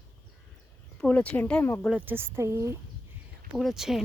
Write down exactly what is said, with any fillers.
పూలు వచ్చాయంటే మొగ్గలు వచ్చేస్తాయి. పూలు వచ్చాయి